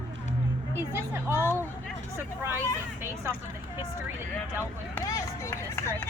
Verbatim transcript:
Is this at all surprising based off of the history that you dealt with in the school district